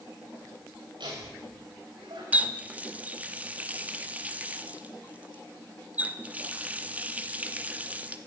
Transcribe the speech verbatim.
(no speech)